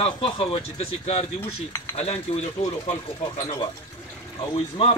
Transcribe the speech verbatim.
خوښه وه چې داسې کار دې وشي، حالانکې د ټولو خلکو خوښه نه وه. او زما